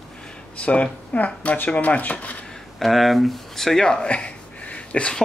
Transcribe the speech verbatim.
So, yeah, much of a much. Um, so yeah, it's